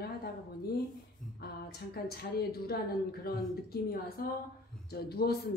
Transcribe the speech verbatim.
하다가 보니 음. 아 잠깐 자리에 누라는 그런 느낌이 와서 저 누웠습니다.